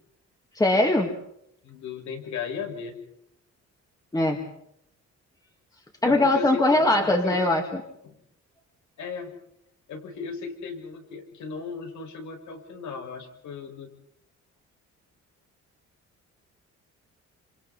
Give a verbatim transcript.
Sério? Em dúvida entre A e a B. É. É porque elas são correlatas, né, eu acho. É, é porque eu sei que teve uma que, que não, não chegou até o final. Eu acho que foi o do...